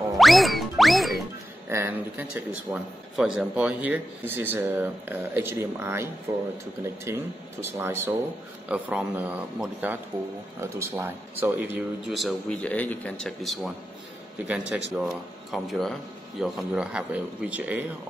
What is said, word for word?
or okay. And you can check this one. For example, here this is a, a H D M I for to connecting to slideshow uh, from uh, monitor to uh, to slide. So if you use a V G A, you can check this one. You can check your computer. Your computer have a V G A